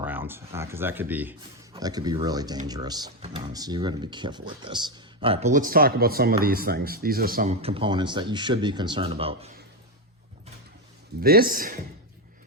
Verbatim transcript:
around because uh, that could be that could be really dangerous. Uh, so you've got to be careful with this. All right, but let's talk about some of these things. These are some components that you should be concerned about. This